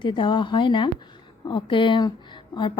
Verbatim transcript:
দেওয়া হয় না, ওকে ওর